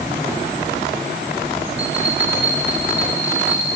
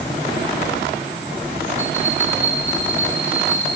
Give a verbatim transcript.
(no speech)